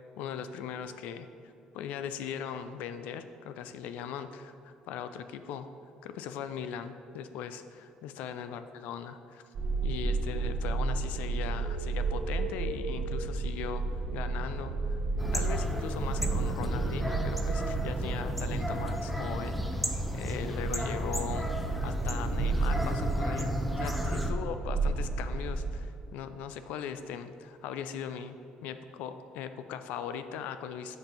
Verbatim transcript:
uno de los primeros que pues, ya decidieron vender, creo que así le llaman, para otro equipo. Creo que se fue al Milan después de estar en el Barcelona. Y este, pero aún así seguía, seguía potente e incluso siguió ganando. Tal vez incluso más que con Ronaldinho, creo que sí, ya tenía talento más joven. Eh, luego llegó hasta Neymar, pasó por ahí. O sea, tuvo bastantes cambios. No, no sé cuál este, habría sido mi, mi época, época favorita con Luis